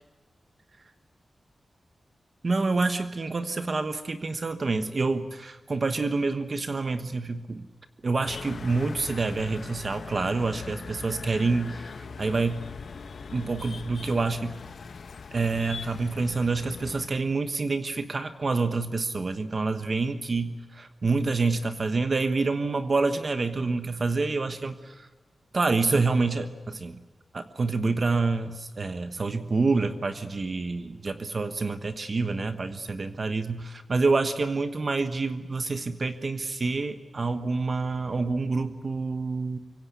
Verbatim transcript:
Não, eu acho que enquanto você falava, eu fiquei pensando também. Eu compartilho do mesmo questionamento, assim, eu fico, eu acho que muito se deve à rede social, claro, eu acho que as pessoas querem, aí vai um pouco do que eu acho que é, acaba influenciando. Eu acho que as pessoas querem muito se identificar com as outras pessoas, então elas veem que muita gente está fazendo, aí vira uma bola de neve, aí todo mundo quer fazer, e eu acho que, é- claro, isso é realmente, assim, a- contribui para saúde pública, parte de, de a pessoa se manter ativa, né, a parte do sedentarismo, mas eu acho que é muito mais de você se pertencer a alguma, algum grupo